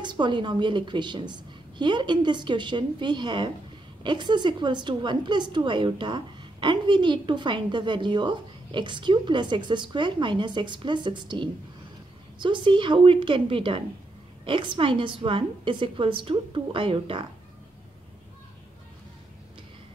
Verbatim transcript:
polynomial equations. Here in this question we have x is equals to one plus two iota and we need to find the value of x cube plus x square minus x plus sixteen. So see how it can be done. X minus one is equals to two iota.